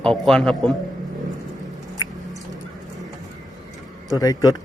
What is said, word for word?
ออกก่อนครับผมตัวใดจด